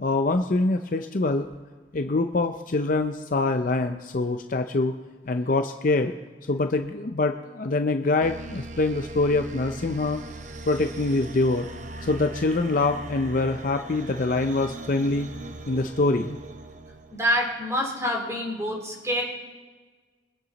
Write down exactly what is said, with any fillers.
Uh, once during a festival, a group of children saw a lion, so statue, and got scared. So, but the, but then a guide explained the story of Narasimha protecting his deer. So the children laughed and were happy that the lion was friendly in the story. That must have been both scary